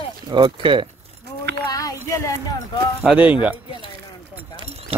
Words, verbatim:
Okay. అదే ఇంకా